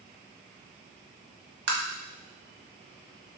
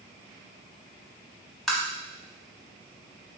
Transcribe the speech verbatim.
(no speech)